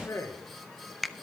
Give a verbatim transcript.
Hey.